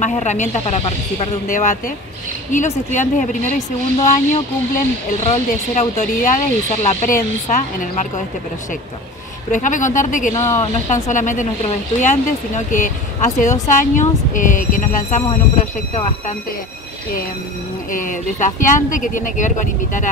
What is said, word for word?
más herramientas para participar de un debate, y los estudiantes de primero y segundo año cumplen el rol de ser autoridades y ser la prensa en el marco de este proyecto. Pero déjame contarte que no, no están solamente nuestros estudiantes, sino que hace dos años eh, que nos lanzamos en un proyecto bastante eh, eh, desafiante, que tiene que ver con invitar a